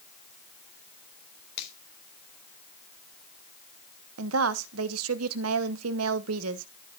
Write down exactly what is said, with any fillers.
And thus they distribute male and female breeders,